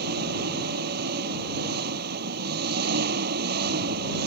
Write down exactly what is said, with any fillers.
(no speech)